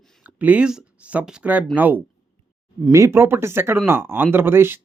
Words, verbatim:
Please subscribe now. Me properties ఎక్కడున్నా ఆంధ్రప్రదేశ్,